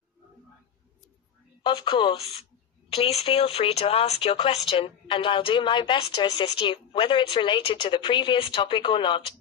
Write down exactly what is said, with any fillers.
Of course. Please feel free to ask your question, and I'll do my best to assist you, whether it's related to the previous topic or not.